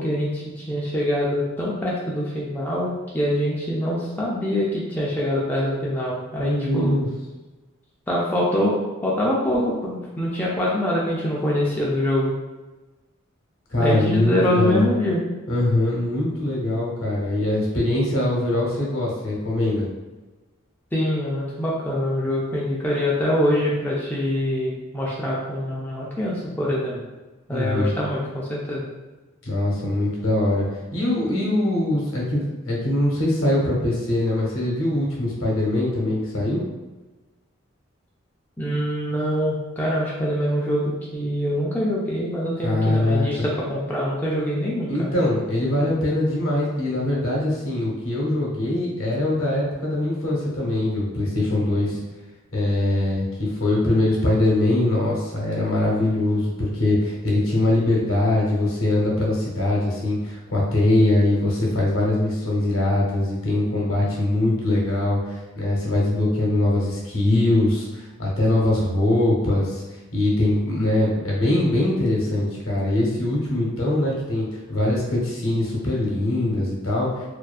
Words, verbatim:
que a gente tinha chegado tão perto do final que a gente não sabia que tinha chegado perto do final. A gente, tipo, Isso. tá, faltou, faltava pouco, pô. Não tinha quase nada que a gente não conhecia do jogo. A Cara, gente muito zerou no mesmo legal. dia. Aham, muito legal, cara. E a experiência overall você gosta, você recomenda? Sim, é muito bacana. É um jogo que eu indicaria até hoje pra te mostrar com uma criança, por exemplo. Ela ia Uhum. gostar muito, com certeza. Nossa, muito da hora. E o, e os, é que, é que não sei se saiu pra P C, né? Mas você viu o último Spider-Man também que saiu? Hum, Não, cara, acho que é o mesmo jogo que eu nunca joguei, mas eu tenho aqui na minha Caraca. lista pra comprar. Eu nunca joguei nenhum, cara. Então, ele vale a pena demais. E na verdade, assim, o que eu joguei era o da época da minha infância também, do PlayStation dois. É, que foi o primeiro Spider-Man. Nossa, era maravilhoso, porque ele tinha uma liberdade. Você anda pela cidade, assim, com a teia, e você faz várias missões iradas, e tem um combate muito legal, né? Você vai desbloqueando novas skills, até novas roupas. E tem, né, é bem, bem interessante, cara. E esse último, então, né, que tem várias cutscenes super lindas e tal.